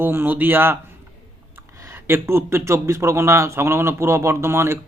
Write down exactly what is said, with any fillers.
নদিয়া, একটু উত্তর চব্বিশ পরগনা, সংলগ্ন পূর্ব বর্ধমান,